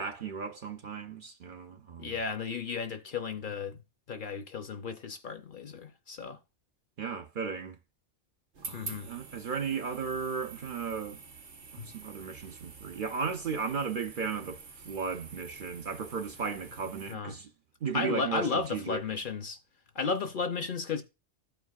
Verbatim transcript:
backing you up sometimes. You know, um, yeah, and then you, you end up killing the, the guy who kills him with his Spartan laser. So yeah, fitting. Mm-hmm. Uh, is there any other... I'm trying to... Some other missions from three. Yeah, honestly, I'm not a big fan of the Flood missions. I prefer just fighting the Covenant. No. You can I, be, like, I love the Flood missions. I love the Flood missions because